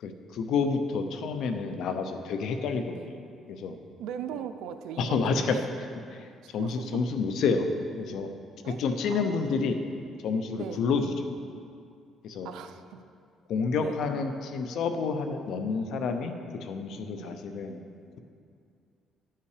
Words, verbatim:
그 그거부터 처음에는 나와서 되게 헷갈리거든요. 그래서 멘붕 올 것 같아요. 어 이거는. 맞아요. 점수 점수 못 세요. 그래서 그 좀 치는 분들이 점수를 네. 불러주죠. 그래서 아. 네. 공격하는 팀 서브하는 넣는 사람이 그 점수를 사실은